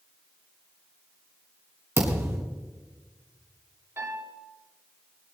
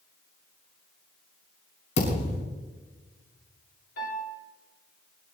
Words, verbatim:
(no speech)